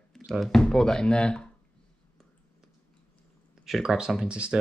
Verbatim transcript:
So pour that in there. Should have grabbed something to stir.